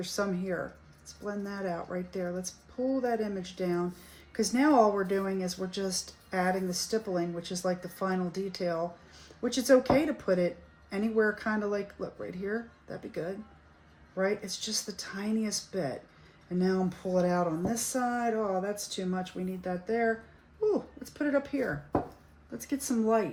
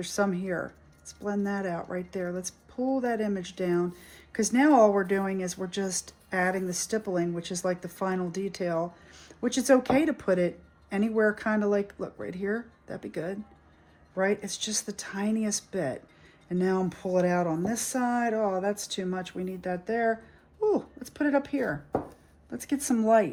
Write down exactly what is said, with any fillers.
There's some here. Let's blend that out right there. Let's pull that image down, because now all we're doing is we're just adding the stippling, which is like the final detail, which it's okay to put it anywhere, kind of like, look right here, that'd be good, right? It's just the tiniest bit. And now I'm pulling it out on this side. Oh, that's too much. We need that there. Ooh, let's put it up here. Let's get some light.